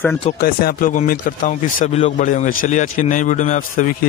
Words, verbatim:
Friends तो कैसे आप लोग, उम्मीद करता हूँ कि सभी लोग बड़े होंगे। चलिए आज की नई वीडियो में आप सभी की